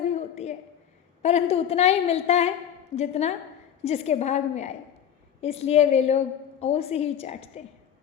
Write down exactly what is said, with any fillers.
होती है, परंतु उतना ही मिलता है जितना जिसके भाग में आए, इसलिए वे लोग ओस ही चाटते हैं।